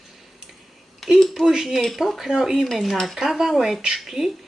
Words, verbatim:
I później pokroimy na kawałeczki